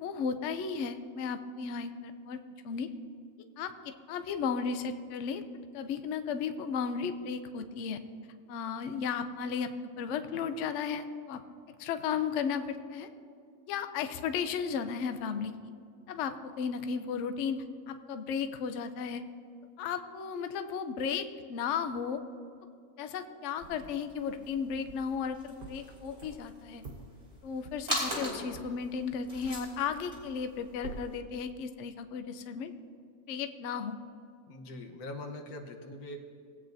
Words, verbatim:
वो होता ही है। मैं आपको यहाँ एक बार और पूछूँगी कि आप कितना भी बाउंड्री सेट कर लें, बट कभी ना कभी वो बाउंड्री ब्रेक होती है। अ, या आप मान लीजिए आपके ऊपर वर्कलोड ज़्यादा है, तो आपको एक्स्ट्रा काम करना पड़ता है, या एक्सपेक्टेशंस ज़्यादा हैं फैमिली की, तब आपको कहीं न कहीं वो रूटीन आपका ब्रेक हो जाता है। तो आप अ, मतलब वो ब्रेक ना हो, तो ऐसा क्या करते हैं कि वो रूटीन ब्रेक ना हो, और अगर ब्रेक हो भी जाता है, तो फिर से कैसे उस चीज़ को मेंटेन करते हैं और आगे के लिए प्रिपेयर कर देते हैं कि इस तरह का कोई डिस्टर्बेंस क्रिएट ना हो? जी, मेरा मानना है कि आप जितनी भी एक